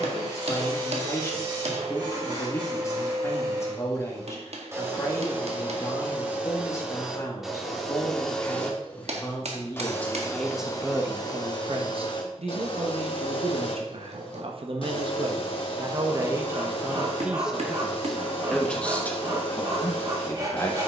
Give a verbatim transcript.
explain limitations, important bereavement and pains of old age, and pray that we may die in the fullness of our powers, before the decay of times and years lay us a burden upon our friends. It is not only for the good aged man, but for the men as well, that old age may find peace and happiness. Noticed. Pardon? In fact,